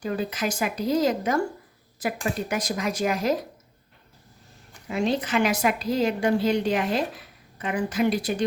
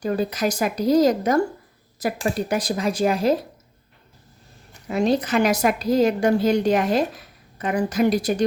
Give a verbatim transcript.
तेवढी खायसाठीही एकदम चटपटीत अशी भाजी आहे आणि खाण्यासाठी एकदम हेल्दी आहे, कारण थंडीचे दिवस